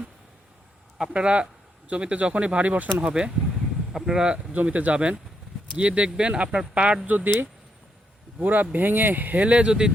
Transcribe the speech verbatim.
আপনারা জমিতে যখনই ভারী বর্ষণ হবে আপনারা জমিতে যাবেন, গিয়ে দেখবেন আপনার পাট যদি গোড়া ভেঙে হেলে যদি